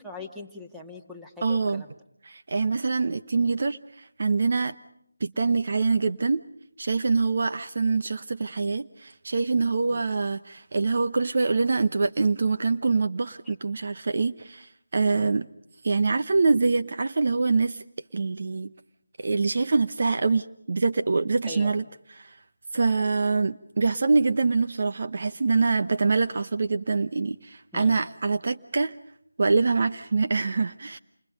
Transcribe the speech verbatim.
عليكِ أنتِ اللي تعملي كل حاجة والكلام آه، ده. آآ مثلًا الteam leader عندنا بيتنِّك علينا جدًا، شايف إن هو أحسن شخص في الحياة، شايف إن هو إمم. اللي هو كل شوية يقول لنا أنتم ب أنتم مكانكم المطبخ، أنتم مش عارفة إيه، آمم يعني عارفة الناس ديّة، عارفة اللي هو الناس اللي اللي شايفة نفسها أوي، بالذات بالذات عشان أيوه. ولد، فبيعصبني جدًا منه بصراحة، باحس إن أنا باتمالك أعصابي جدًا، يعني أنا إمم. على تَكّة واقلبها معاك خناقة.